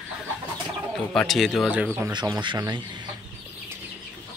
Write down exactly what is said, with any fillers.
তো পাঠিয়ে দেওয়া যাবে, কোনো সমস্যা নাই।